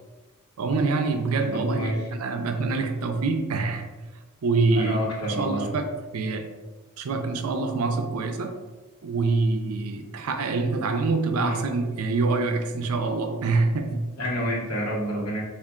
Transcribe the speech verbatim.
عمومًا يعني بجد والله أنا باتمنى لك التوفيق وإن أنا شاء أكتر الله والله. أشوفك في أشوفك إن شاء الله في مناصب كويسة، وتحقق اللي أنت تتعلمه وتبقى أحسن يو آي يو إكس إن شاء الله. أنا وأنت يا رب، ربنا